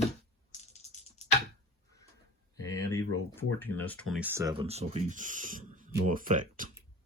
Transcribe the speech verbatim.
And he rolled fourteen, that's twenty-seven, so he's no effect.